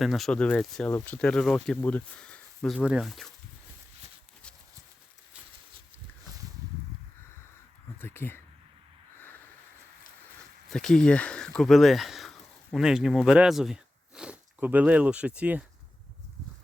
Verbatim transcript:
не на що дивитися, але в чотири роки буде без варіантів. Отакі. Такі є кобили у Нижньому Березові, кобили, лошиці.